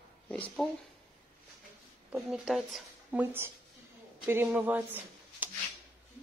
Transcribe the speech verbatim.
весь пол подметать, мыть, перемывать.